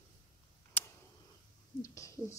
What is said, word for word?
Okay,